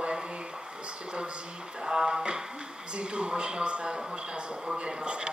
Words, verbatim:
Prostě to vzít a vzít tu možnost a možná zodpovědnost.